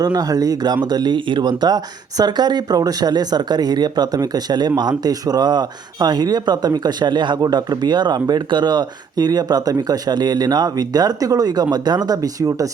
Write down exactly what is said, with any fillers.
ಗೋರನಹಳ್ಳಿ ಗ್ರಾಮದಲ್ಲಿ ಇರುವಂಥ ಸರ್ಕಾರಿ ಪ್ರೌಢಶಾಲೆ, ಸರ್ಕಾರಿ ಹಿರಿಯ ಪ್ರಾಥಮಿಕ ಶಾಲೆ, ಮಹಾಂತೇಶ್ವರ ಹಿರಿಯ ಪ್ರಾಥಮಿಕ ಶಾಲೆ ಹಾಗೂ ಡಾಕ್ಟರ್ ಬಿ ಆರ್ ಅಂಬೇಡ್ಕರ್ ಹಿರಿಯ ಪ್ರಾಥಮಿಕ ಶಾಲೆಯಲ್ಲಿನ ವಿದ್ಯಾರ್ಥಿಗಳು ಈಗ ಮಧ್ಯಾಹ್ನದ ಬಿಸಿಯೂಟ